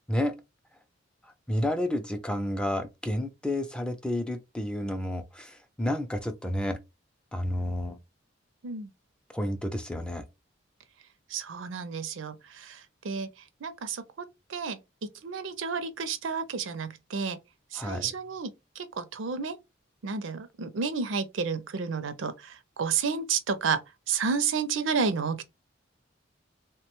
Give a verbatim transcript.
ね、見られる時間が限定されているっていうのも、なんかちょっとね、あの、うん。ポイントですよね。そうなんですよ。で、なんかそこって、いきなり上陸したわけじゃなくて、最はい。初に結構遠目なんだろう、目に入ってるくるのだと、ごセンチとかさんセンチぐらいの大き